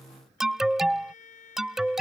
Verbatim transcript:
(no speech)